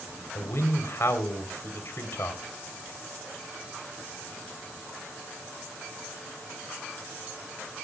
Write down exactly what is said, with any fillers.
The wind howls through the treetops.